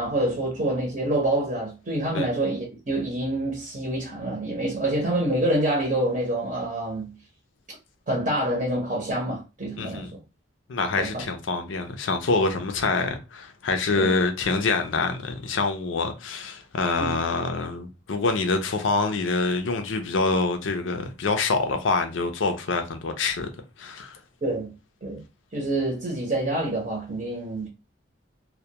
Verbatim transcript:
或者说做那些肉包子啊，对于他们来说也就已经习以为常了，也没什么。而且他们每个人家里都有那种呃很大的那种烤箱嘛，对他们来说，那还是挺方便的。想做个什么菜，还是挺简单的。你像我，呃，如果你的厨房里的用具比较这个比较少的话，你就做不出来很多吃的。对对，就是自己在家里的话，肯定